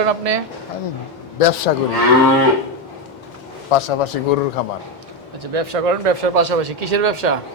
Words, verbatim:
আপনি? আমি ব্যবসা করি, পাশাপাশি গরুর খামার। আচ্ছা, ব্যবসা করেন, ব্যবসার পাশাপাশি কিসের ব্যবসা?